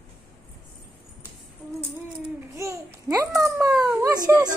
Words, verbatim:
Ne mama? What's your